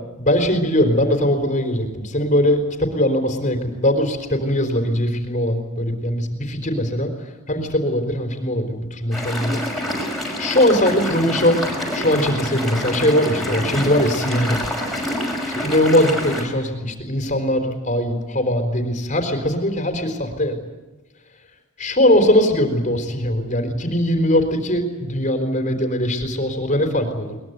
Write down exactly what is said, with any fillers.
Ben şeyi biliyorum, ben de tam o konuya girecektim. Senin böyle kitap uyarlamasına yakın, daha doğrusu kitabının yazılabileceği filmi olan, böyle yani bir fikir mesela, hem kitap olabilir hem filmi olabilir bu tür noktalarda. Şu an sandık bunu şu an, şu an çekilseydi mesela şey var işte, şimdi var ya sinirli. İnanılmaz bir konuşuyoruz, işte insanlar, ay, hava, deniz, her şey, kasıtındaki her şey sahte yani. Şu an olsa nasıl görünürdü o Sea Heaven? Yani iki bin yirmi dörtteki dünyanın ve medyanın eleştirisi olsa orada ne farklı olur?